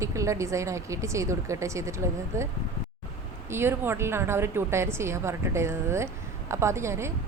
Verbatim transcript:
വൃത്തിക്കുള്ള design ആക്കിയിട്ട് ചെയ്ത് കൊടുക്കട്ടെ ചെയ്തിട്ടുള്ളത്. ഈ ഒരു മോഡലിലാണ് അവർ ടു ടയർ ചെയ്യാൻ പറഞ്ഞിട്ടുണ്ടായിരുന്നത്. അപ്പോൾ അത് ഞാൻ